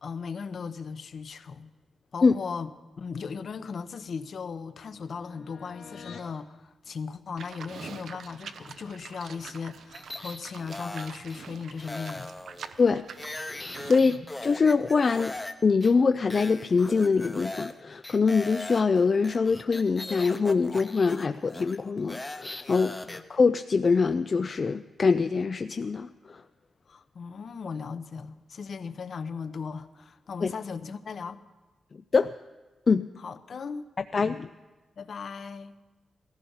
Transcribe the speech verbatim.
呃，每个人都有自己的需求，包嗯。括，嗯，有有的人可能自己就探索到了很多关于自身的情况，那有的人是没有办法，就就会需要一些 coaching 啊，专门去 training 这些内容。对，所以就是忽然你就会卡在一个瓶颈的那个地方，可能你就需要有一个人稍微推你一下，然后你就忽然海阔天空了。然后 coach 基本上就是干这件事情的。嗯，我了解了，谢谢你分享这么多，那我们对。下次有机会再聊。好的，嗯。好的，拜拜。拜拜。